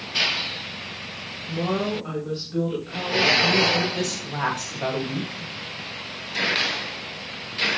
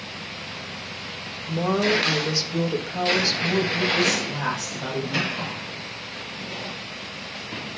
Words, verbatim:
Tomorrow I just build a college. I'm going to make this last about a week.